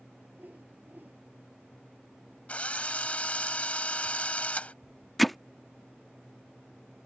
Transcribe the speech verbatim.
(no speech)